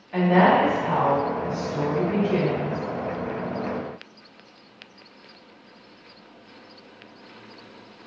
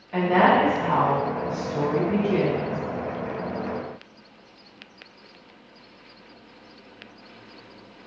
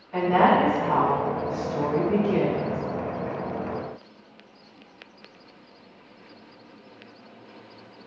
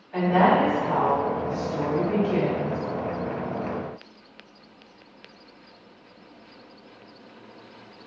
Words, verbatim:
And that is how the story begins.